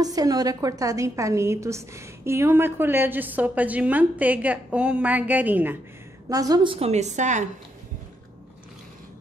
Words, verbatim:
cenoura cortada em palitos e uma colher de sopa de manteiga ou margarina. Nós vamos começar